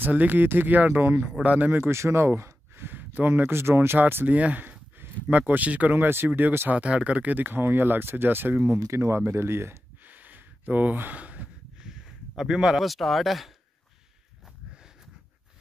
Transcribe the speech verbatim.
तसल्ली की थी कि यार ड्रोन उड़ाने में कुछ ना हो, तो हमने कुछ ड्रोन शॉट्स लिए हैं। मैं कोशिश करूँगा इसी वीडियो के साथ ऐड करके दिखाऊँ या अलग से, जैसे भी मुमकिन हुआ मेरे लिए। तो अभी हमारा बस स्टार्ट है,